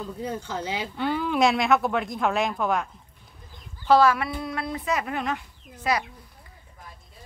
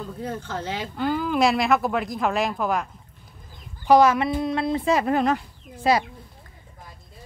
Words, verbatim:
บ่กินข้าวแรงอืมแม่นๆเฮาก็บ่ได้กินข้าวแรงเพราะว่าเพราะว่ามันมันแซ่บเนาะเนาะแซ่บ